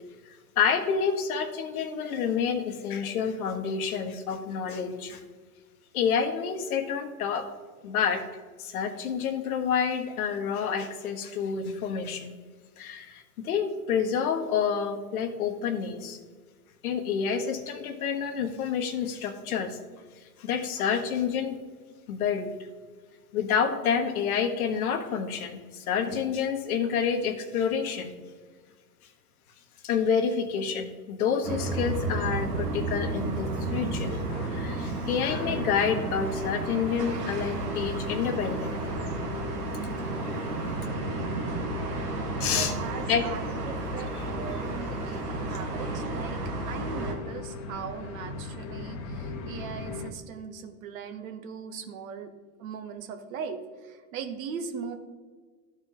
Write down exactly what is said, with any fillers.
I believe search engine will remain essential foundations of knowledge. A I may sit on top, but search engine provide a raw access to information. They preserve uh, like openness. And A I system depend on information structures that search engine built. Without them, A I cannot function. Search engines encourage exploration and verification. Those skills are critical in this future. A I may guide, but search engine are like teach independent. And Like artificial learning habits, like I notice how naturally A I assistants blend into small moments of life. Like these mo-